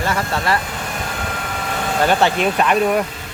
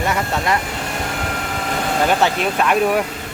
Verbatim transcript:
แล้วครับตัดแล้วตัดแล้วตัดกี่องศาไปดู